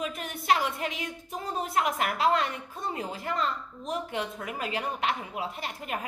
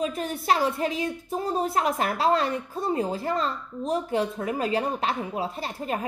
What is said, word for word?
我这下个彩礼总共都下了三十八万，可都没有钱了。我搁村里面原来都打听过了，他家条件还。